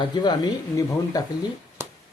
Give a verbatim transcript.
किंवा आम्ही निभावून टाकली